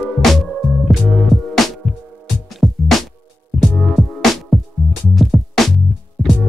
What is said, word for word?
(no speech)